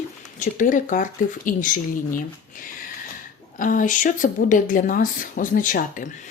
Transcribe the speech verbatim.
чотири карти в іншій лінії. Що це буде для нас означати?